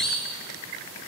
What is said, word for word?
(no speech)